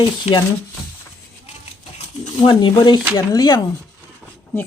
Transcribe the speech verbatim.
ได้เขียนงวดนี้บ่ได้เขียนเลี่ยงนี่